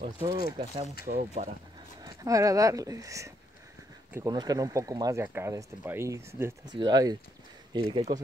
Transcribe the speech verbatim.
Pues todo lo que hacemos, todo para agradarles. Que conozcan un poco más de acá, de este país, de esta ciudad y, y de qué cosas